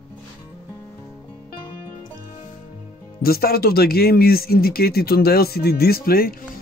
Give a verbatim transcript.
The start of the game is indicated on the L C D display.